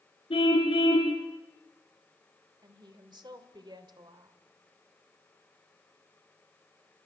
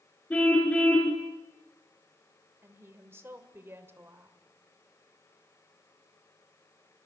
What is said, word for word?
And he himself began to laugh.